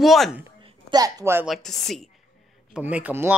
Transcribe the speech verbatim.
One. That's what I like to see. But make them lie.